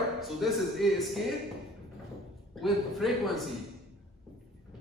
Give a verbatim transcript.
So this is A S K with frequency.